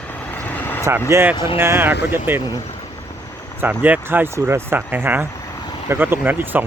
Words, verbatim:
สามแยกข้างหน้าก็จะเป็นสามแยกค่ายสุรศักดิ์นะฮะแล้วก็ตรงนั้นอีกสอง